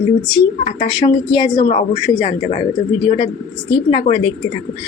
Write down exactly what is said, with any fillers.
লুচি আর তার সঙ্গে কী আছে তোমরা অবশ্যই জানতে পারবে। তো ভিডিওটা স্কিপ না করে দেখতে থাকো।